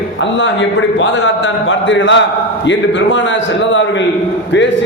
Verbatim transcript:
அல்லாஹ் எப்படி பாதுகாத்தான் பார்த்தீர்களா என்று பெருமானார் ஸல்லல்லாஹு அலைஹி வஸல்லம் பேசி